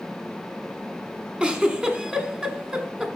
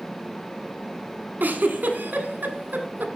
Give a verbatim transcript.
(no speech)